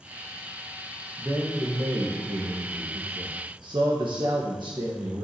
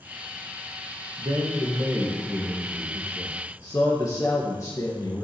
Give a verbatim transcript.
Then he made for him a wicket, saw the salmon standing